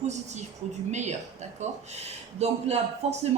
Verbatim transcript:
positif, pour du meilleur, d'accord? Donc là, forcément,